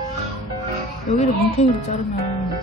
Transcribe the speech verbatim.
여기를 뭉탱이로 자르면